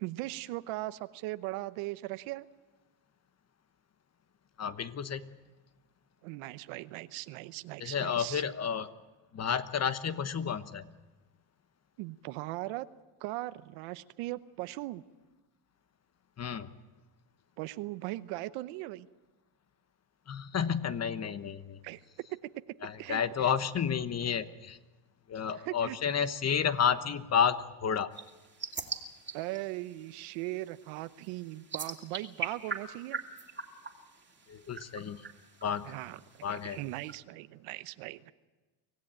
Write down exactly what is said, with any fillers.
विश्व का सबसे बड़ा देश रशिया। हाँ बिल्कुल सही। नाइस भाई, नाइस नाइस नाइस। जैसे अ, नाइस। फिर अ, भारत का राष्ट्रीय पशु कौन सा है? भारत का राष्ट्रीय पशु। हम्म। पशु भाई गाय तो नहीं है भाई। नहीं नहीं नहीं नहीं। गाय गाय तो ऑप्शन में ही नहीं है। ऑप्शन है शेर, हाथी, बाघ, घोड़ा। ऐ शेर, हाथी, बाघ। भाई बाघ होना चाहिए। बिल्कुल सही। बाघ। हाँ। बाघ है। नाइस भाई, नाइस भाई।